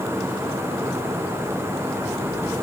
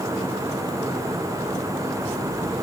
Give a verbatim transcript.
(no speech)